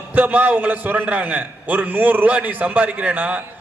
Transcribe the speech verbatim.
மொத்தமா உங்களை சுரண்டுறாங்க. ஒரு நூறு ரூபாய் நீ சம்பாதிக்கிறேன்னா